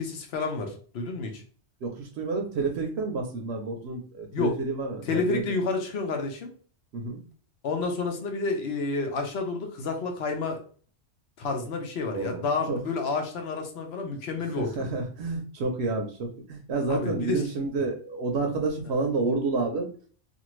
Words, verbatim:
tesisi falan var. Duydun mu hiç? Yok hiç duymadım. Teleferikten bahsediyorlar. Motorun teleferiği var. Yok. Teleferikle yukarı çıkıyorsun kardeşim. Hı hı. Ondan sonrasında bir de e, aşağı doğru da kızakla kayma tarzında bir şey var ya. Daha çok. Böyle ağaçların arasından falan mükemmel bir ortam. Çok iyi abi çok. Ya zaten bir de şimdi o da arkadaşım falan da Ordulu abi.